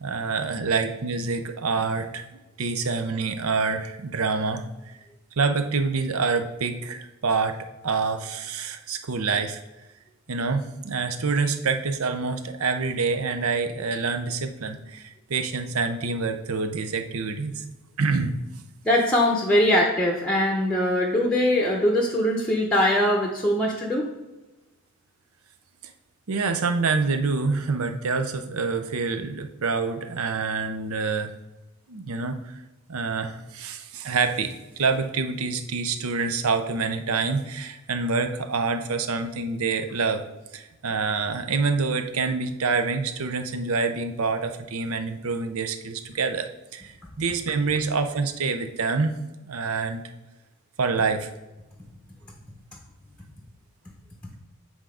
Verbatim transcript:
uh, like music, art, tea ceremony, or drama. Club activities are a big part of school life. You know, uh, students practice almost every day, and I uh, learn discipline, patience, and teamwork through these activities. That sounds very active. And uh, do they uh, do the students feel tired with so much to do? Yeah, sometimes they do, but they also uh, feel proud and uh, you know uh, happy. Club activities teach students how to manage time and work hard for something they love. Uh, even though it can be tiring, students enjoy being part of a team and improving their skills together. These memories often stay with them and for life.